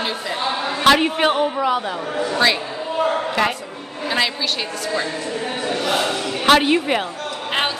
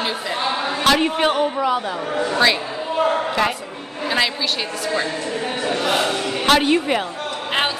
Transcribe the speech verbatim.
New fit. How do you feel overall, though? Great. Okay. Awesome. And I appreciate the support. How do you feel? Alex